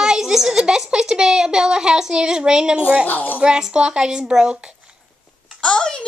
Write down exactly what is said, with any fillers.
Guys, this is the best place to build a house near this random gra grass block I just broke. Oh, you mean